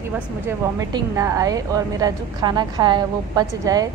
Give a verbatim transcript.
बस मुझे वॉमिटिंग ना आए और मेरा जो खाना खाया है वो पच जाए।